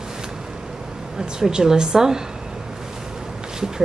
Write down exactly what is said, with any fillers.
That's for Jalissa. Keep her